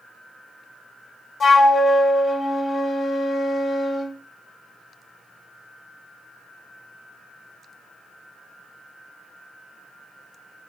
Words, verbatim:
(no speech)